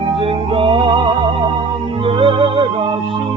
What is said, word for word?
언젠가 내 가슴